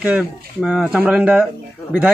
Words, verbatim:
के चामड़ालिंडा विधायक